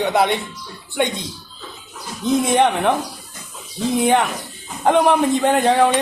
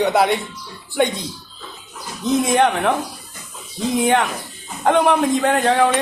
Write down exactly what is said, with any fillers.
အသားလေးလှိတ်ကြည့်ညီနေရမယ်နော်ညီနေရမယ်အဲ့လိုမှမညီပဲနဲ့ရောင်ရောင်လေး